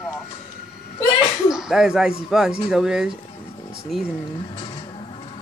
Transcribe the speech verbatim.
That is Icy Fox. He's over there sneezing.